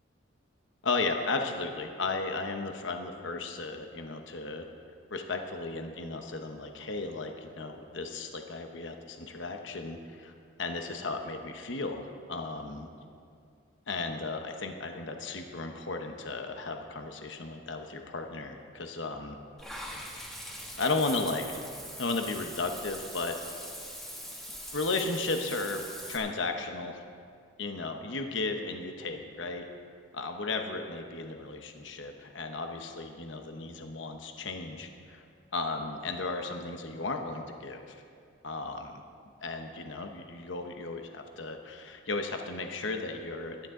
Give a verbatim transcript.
Oh yeah, absolutely. I I am the f I'm the first to, you know, to respectfully and, you know, say them like, "Hey, like, you know, this like I we had this interaction and this is how it made me feel." Um, and uh, I think I think that's super important to have a conversation like that with your partner because um, I don't want to like I don't want to be reductive, but relationships are transactional. You know, you give and you take, right? Uh, whatever it may be in the relationship, and obviously, you know, the needs and wants change. Um, and there are some things that you aren't willing to give. Um, and you know, you, you al- you always have to you always have to make sure that you're